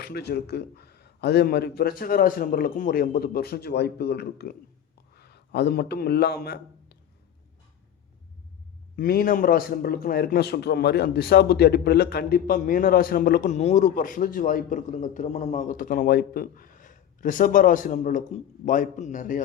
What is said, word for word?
Percentage இருக்குது. அதே மாதிரி விருச்சிக ராசி நபர்களுக்கும் ஒரு எண்பது பர்சன்டேஜ் வாய்ப்புகள் இருக்குது. அது மட்டும் இல்லாமல் மீனம் ராசி நம்பர்களுக்கு நான் ஏற்கனவே சொல்கிற மாதிரி அந்த திசாபுத்தி அடிப்படையில் கண்டிப்பாக மீன ராசி நம்பர்களுக்கும் நூறு பர்சன்டேஜ் வாய்ப்பு இருக்குதுங்க திருமணம் ஆகிறதுக்கான வாய்ப்பு. ரிஷப ராசி நம்பர்களுக்கும் வாய்ப்பு நிறையா